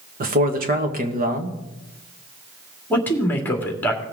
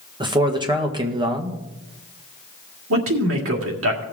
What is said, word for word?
before the trial came on. What do you make of it, Doctor